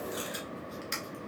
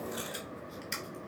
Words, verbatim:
(no speech)